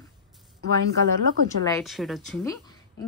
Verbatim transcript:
Wine కలర్లో కొంచెం light shade వచ్చింది.